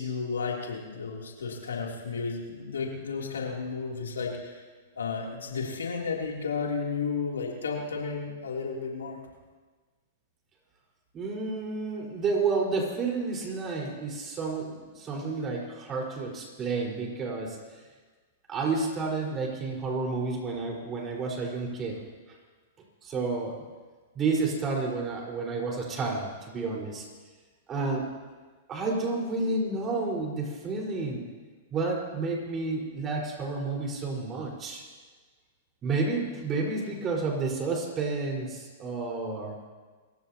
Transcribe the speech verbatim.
you like it, those those kind of music, like those kind of movies, like uh, it's the feeling that it got in you. Like tell, tell me a little bit more. Mm, the well, the feeling is like is some something like hard to explain because I started liking horror movies when I when I was a young kid. So this started when I when I was a child, to be honest. And I don't really know the feeling. What made me like horror movies so much? Maybe maybe it's because of the suspense or